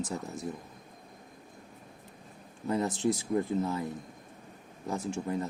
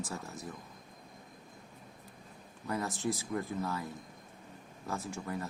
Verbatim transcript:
inside are zero. Minus three squared to nine plus into minus